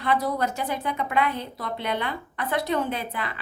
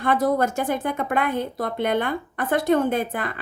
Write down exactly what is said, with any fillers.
हा जो वरच्या साईडचा कपडा आहे तो आपल्याला असाच ठेवून द्यायचा